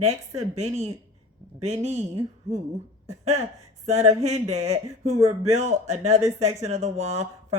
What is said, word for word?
next to Benny, Benny, who, son of Hendad, who rebuilt another section of the wall from